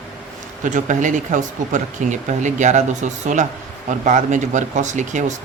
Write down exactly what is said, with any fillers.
तो जो पहले लिखा है उसके ऊपर रखेंगे, पहले ग्यारह दो सौ सोलह और बाद में जो वर्क कॉस्ट लिखी है उस